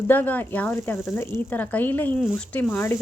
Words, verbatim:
ಇದ್ದಾಗ ಯಾವ ರೀತಿ ಆಗುತ್ತೆ ಅಂದರೆ ಈ ಥರ ಕೈಲೇ ಹಿಂಗೆ ಮುಷ್ಟಿ ಮಾಡಿದ